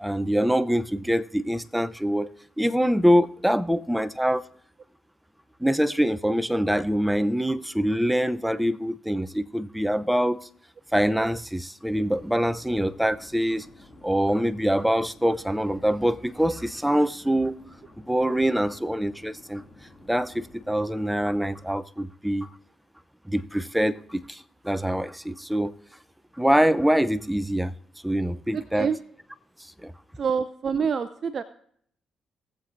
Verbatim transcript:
and you're not going to get the instant reward. Even though that book might have necessary information that you might need to learn valuable things. It could be about finances, maybe ba- balancing your taxes, or maybe about stocks and all of that. But because it sounds so boring and so uninteresting, that fifty thousand naira night out would be the preferred pick. That's how I see it. So why why is it easier to you know pick that? Okay. Yeah. So for me, I would say that